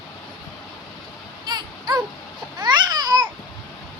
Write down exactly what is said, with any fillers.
(no speech)